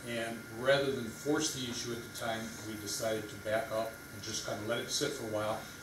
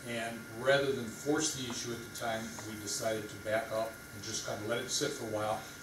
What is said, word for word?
And rather than force the issue at the time, we decided to back up and just kind of let it sit for a while.